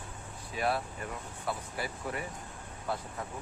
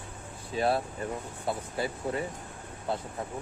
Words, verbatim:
Share এবং subscribe করে পাশে থাকুন।